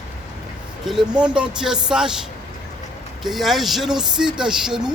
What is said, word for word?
Que le monde entier sache qu'il y a un génocide chez nous.